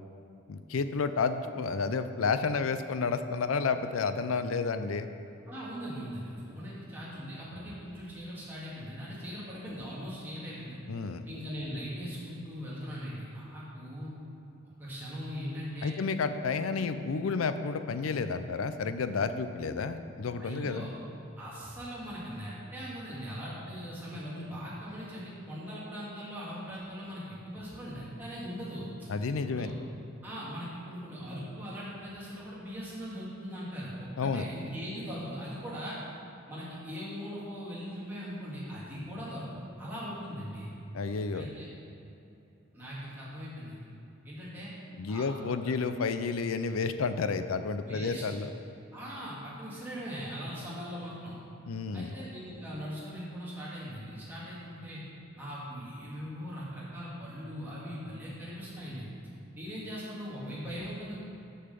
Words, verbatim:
చేతిలో టార్చ్ ఫో అదే ఫ్లాష్ అన్నా వేసుకొని నడుస్తున్నారా? లేపోతే అదన్నా లేదా అండి? ఆ! ఉందండి. ఉందండి. ఫోనయితే చార్జ్ ఉంది. అప్పటికే కొంచెం చీకటి స్టార్ట్ అయిపోయిందండి. అంటే చీకటి పడిపోయింది. ఆల్‌మోస్ట్ చీకటయిపోయింది. హ్మ్. ఇంక నేను లైటేసుకుంటూ వెళ్తున్నానండి. నాకు ఒక క్షణం ఏంటంటే అయితే మీకు ఆ టైయాని గూగుల్ మ్యాప్ కూడా పని చేయలేదంటారా? సరిగ్గా దారి చూపియలేదా? ఇదొకటుంది అయ్యో! గదా! అస్సలు మనకి నెట్టే అందదండి. అలాంటి సమయంలో మీరు బాగా గమనించండి కొండల ప్రాంతాల్లో, అడవి ప్రాంతాల్లో మనకి ఎట్టి పరిస్థితిలో నెట్ అనేది ఉండదు. అది ఇప్పుడు నిజమే. ఆ! మనకి కొన్ని కొన్ని అరకు అలాంటి ప్రదేశాల్లో కూడా బీఎస్ఎన్ఎల్ దొరుకుతుందంటారు. ఒక్కటే అవును. ఇంకేది దొరకదు. అది కూడా మనకి ఏ మూలకో వెళ్ళిపోయామనుకోండి అది కూడా దొరకదు. అలా ఉంటుందండి. అయ్యయ్యో! అయితే నాకింక అర్థమైపోయింది. ఏంటంటే జియో ఆహ్, ఫోర్ జీలు, ఫైవ్ జీలు ఇయన్నీ వేస్ట్ అంటారైతే అటువంటి వేస్ట్. ప్రదేశాల్లో. ఆ! పక్కన విసిరేయడమే అలాంటి సమయాల్లో మాత్రం. హ్మ్. అయితే నేనింకా నడుచుకొని వెళ్ళిపోవడం స్టార్ట్ అయిందండి. స్టార్ట్ అయితుంటే నాకు ఏవేవో రకరకాల బళ్ళు అవి భలే కనిపిస్తున్నాయండి. నేనేం చేస్తాను ఒకవైపు భయముంటుంది.